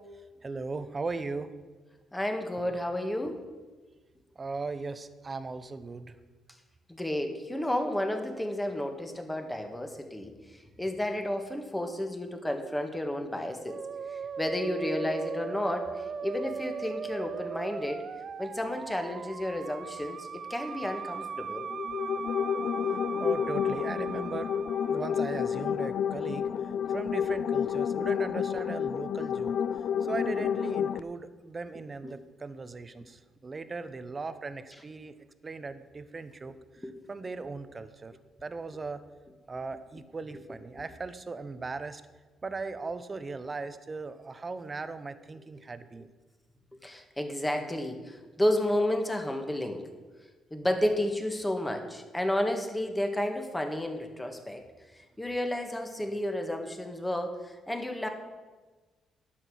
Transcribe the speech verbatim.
Hello, how are you? I'm good. How are you? Uh, yes, I'm also good. Great. You know, one of the things I've noticed about diversity is that it often forces you to confront your own biases. Whether you realize it or not, even if you think you're open minded, when someone challenges your assumptions, it can be uncomfortable. Oh, totally. I remember once I assumed a colleague from different cultures wouldn't understand a local joke, so I didn't include them in the conversations. Later, they laughed and expe- explained a different joke from their own culture. That was uh, uh, equally funny. I felt so embarrassed, but I also realized uh, how narrow my thinking had been. Exactly. Those moments are humbling, but they teach you so much. And honestly, they're kind of funny in retrospect. You realize how silly your assumptions were, and you laugh